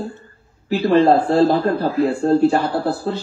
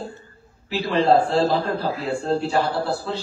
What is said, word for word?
पीठ मळलं असेल, भाकर थापली असेल, तिच्या हाताचा स्पर्श